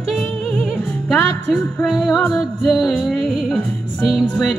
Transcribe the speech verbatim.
Got to pray all the day. Seems we're